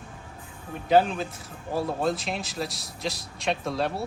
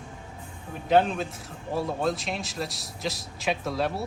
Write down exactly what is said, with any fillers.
we're done with all the oil change. Let's just check the level.